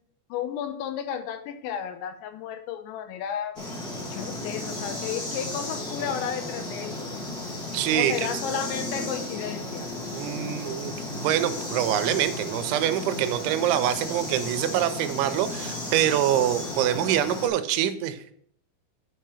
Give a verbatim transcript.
Son un montón de cantantes que la verdad se han muerto de una manera, yo no sé, o sea, ¿qué, qué cosa oscura habrá detrás de eso? ¿O Sí, será es- solamente coincidencia? mm, bueno, probablemente, no sabemos porque no tenemos la base como quien dice para afirmarlo, pero podemos guiarnos por los chismes.